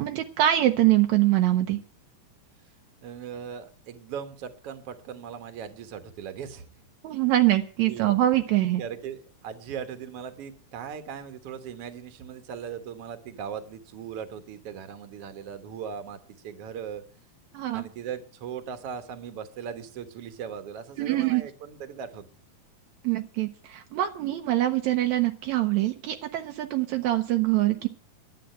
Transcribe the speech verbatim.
म्हणजे काय येतं नेमकं मनामध्ये? अ, एकदम चटकन-पटकन मला माझी आजीच आठवते लगेच. हां, नक्की की स्वाभाविक आहे. कारण की आजी आठवते मला ती काय, काय माहिती थोडंसं इमॅजिनेशनमध्ये चालला जातो. मला ती गावातली चूल आठवते, त्या घरामध्ये झालेला धुवा, मातीचे घरं हां. आणि तिथं छोटासा असा मी बसलेला दिसतोय चुलीच्या बाजूला. असं सगळं मला एकंदरीत आठवतं. नक्कीच. मग मी मला विचारायला नक्की आवडेल, की आता जसं तुमचं गावचं घर